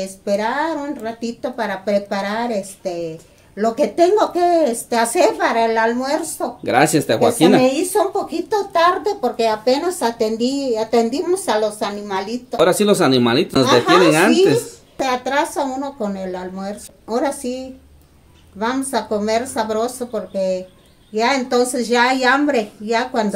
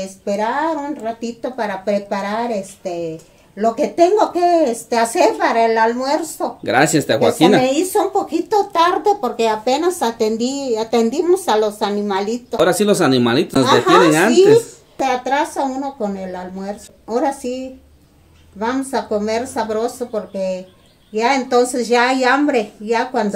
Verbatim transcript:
Esperar un ratito para preparar este lo que tengo que este, hacer para el almuerzo. Gracias, tía Joaquina. Se me hizo un poquito tarde porque apenas atendí, atendimos a los animalitos. Ahora sí los animalitos nos Ajá, detienen sí, antes. Se atrasa uno con el almuerzo. Ahora sí, vamos a comer sabroso porque ya entonces ya hay hambre, ya cuando